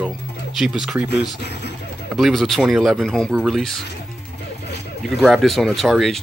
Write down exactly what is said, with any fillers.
So, Jeepers Creepers. I believe it was a twenty eleven homebrew release. You can grab this on Atari H